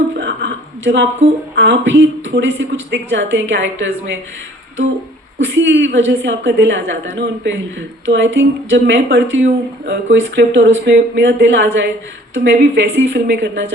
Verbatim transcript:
जब आपको आप ही थोड़े से कुछ दिख जाते हैं कैरेक्टर्स में, तो उसी वजह से आपका दिल आ जाता है ना उन पे। तो आई थिंक जब मैं पढ़ती हूँ कोई स्क्रिप्ट और उसमें मेरा दिल आ जाए, तो मैं भी वैसी ही फिल्में करना